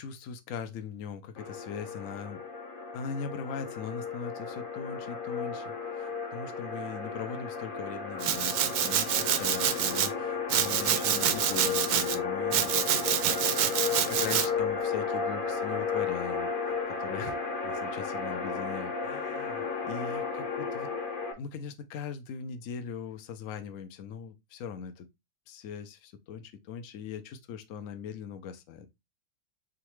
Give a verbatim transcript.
чувствую с каждым днем, как эта связь, она она не обрывается, но она становится всё тоньше и тоньше, потому что мы не проводим столько времени вместе, мы не встречаемся, мы мы начинаем знакомиться друг с другом, мы раньше там всякие глупости не вытворяем, которые нас очень сильно объединяют. И как будто вот мы, конечно, каждую неделю созваниваемся, но всё равно эта связь всё тоньше и тоньше, и я чувствую, что она медленно угасает.